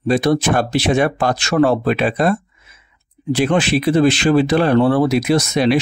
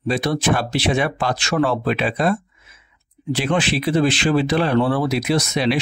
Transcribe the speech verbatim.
বেতন ছাব্বিশ হাজার পাঁচশো নব্বই টাকা। যে কোনো শিক্ষিত বিশ্ববিদ্যালয়ের ন্যূনতম দ্বিতীয় শ্রেণীর